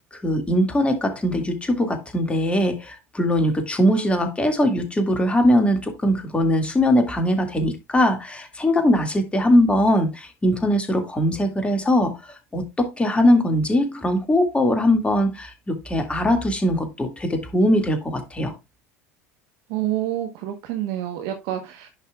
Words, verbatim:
그 인터넷 같은 데 유튜브 같은 데에 물론 이렇게 주무시다가 깨서 유튜브를 하면은 쪼끔 그거는 수면에 방해가 되니까 생각나실 때 한번 인터넷으로 검색을 해서 어떻게 하는 건지 그런 호흡법을 한번 이렇게 알아두시는 것도 되게 도움이 될 것 같아요. 어 그렇겠네요. 약간